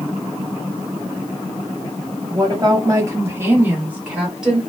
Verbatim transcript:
What about my companions, Captain?